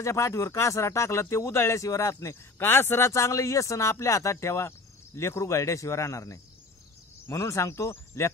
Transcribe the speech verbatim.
पाठीवर कासरा टाकला ते उधळल्याशिवाय राहत नाही. कासरा चांगलं येसन आपल्या हातात ठेवा, लेकरू गळड्याशिवाय राहणार नाही. म्हणून सांगतो